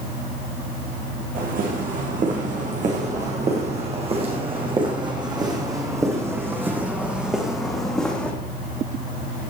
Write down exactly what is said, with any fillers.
(no speech)